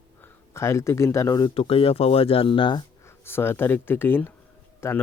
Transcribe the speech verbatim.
খাইলতে কিন তানোর তুকাইয়া পাওয়া যান না ছয় তারিখ থেকে